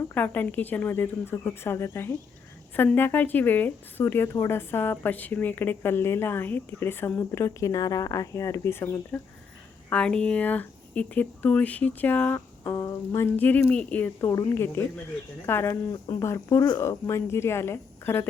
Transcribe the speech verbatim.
Craft and किचनमध्ये तुमचं खूप स्वागत आहे। संध्याकाळची वेळ, सूर्य थोडासा पश्चिमेकडे कललेला आहे, तिकडे समुद्र किनारा आहे, अरबी समुद्र। आणि इथे तुळशीच्या मंजिरी मी तोडून घेते कारण भरपूर मंजिरी आल्या। खरं